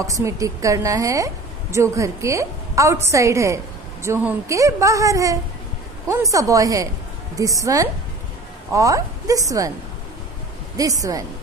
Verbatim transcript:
Box में टिक करना है जो घर के आउटसाइड है, जो होम के बाहर है। कौन सा बॉय है? दिस वन और दिस वन, दिस वन।